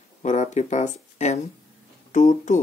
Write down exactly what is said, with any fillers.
और आपके पास M to to